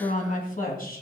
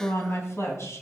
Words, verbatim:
or on my flesh.